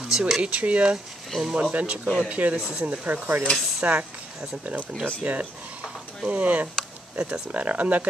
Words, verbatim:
Two atria and one ventricle up here. This is in the pericardial sac. Hasn't been opened up yet. Eh, it doesn't matter. I'm not going